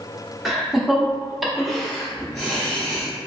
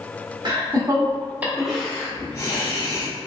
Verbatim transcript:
(no speech)